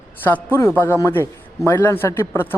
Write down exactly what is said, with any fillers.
सातपूर विभागामध्ये महिलांसाठी प्रथम